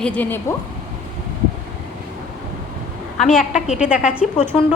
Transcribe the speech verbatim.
ভেজে নেব। আমি একটা কেটে দেখাচ্ছি, প্রচণ্ড